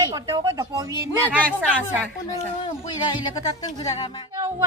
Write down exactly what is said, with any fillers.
Kau tahu kau tak poin nak rasa sah. Pun pun ila ila kata tengku dah ramai.